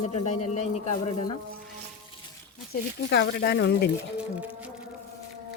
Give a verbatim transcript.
എന്നിട്ടുണ്ട് അതിനെല്ലാം ഇനി കവറിടണം. ശരിക്കും കവറിടാനുണ്ട് ഇനി.